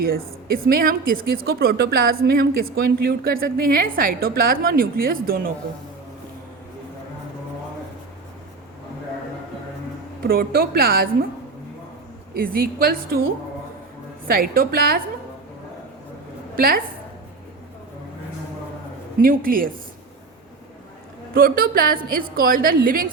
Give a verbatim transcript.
Nucleus. इसमें हम किस किस को, प्रोटोप्लाज्म में हम किसको इंक्लूड कर सकते हैं, साइटोप्लाज्म और न्यूक्लियस दोनों को। Protoplasm is equals to cytoplasm plus nucleus. Protoplasm is called the living